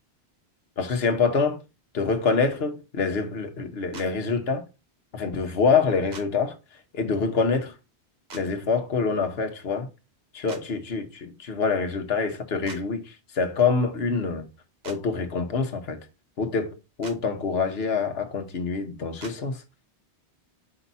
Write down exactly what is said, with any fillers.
Parce que c'est important de reconnaître les, les, les résultats, enfin de voir les résultats et de reconnaître les efforts que l'on a fait, tu vois. Tu, tu, tu, tu, tu vois les résultats et ça te réjouit. C'est comme une auto-récompense, en fait, pour te, pour t'encourager à, à continuer dans ce sens.